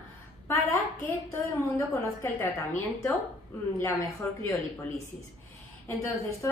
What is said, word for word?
para que todo el mundo conozca el tratamiento, la mejor criolipólisis. Entonces,